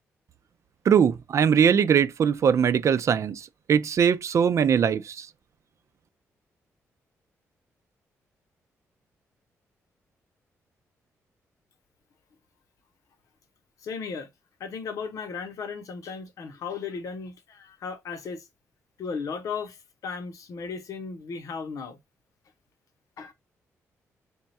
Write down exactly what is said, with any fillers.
True, I am really grateful for medical science. It saved so many lives. Same here. I think about my grandparents sometimes and how they didn't have access to a lot of times medicine we have now.